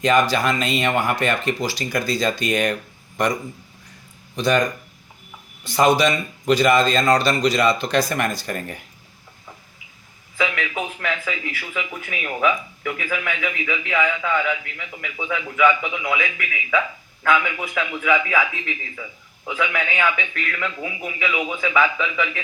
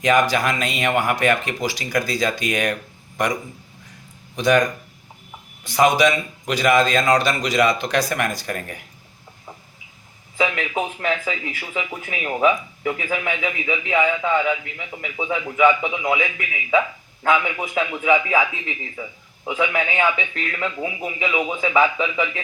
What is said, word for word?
या आप जहाँ नहीं हैं वहाँ पे आपकी पोस्टिंग कर दी जाती है, पर उधर साउदर्न गुजरात या नॉर्दर्न गुजरात, तो कैसे मैनेज करेंगे? सर मेरे को उसमें ऐसा इशू सर कुछ नहीं होगा, क्योंकि सर मैं जब इधर भी आया था आरआरबी में तो मेरे को सर गुजरात का तो नॉलेज भी नहीं था, हाँ मेरे को उस टाइम गुजराती आती भी थी सर। तो सर मैंने यहाँ पे फील्ड में घूम घूम के लोगों से बात कर करके